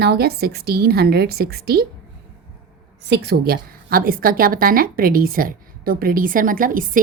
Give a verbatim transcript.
हो गया sixteen hundred sixty six हो गया। अब इसका क्या बताना है, प्रेडिसर। तो प्रेडिसर मतलब इससे